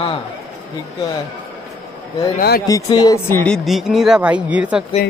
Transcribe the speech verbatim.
हाँ ठीक तो है ना, ठीक से ये सीढ़ी दिख नहीं रहा भाई, गिर सकते हैं।